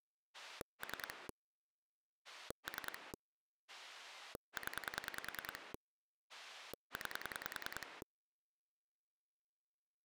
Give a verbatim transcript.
(no speech)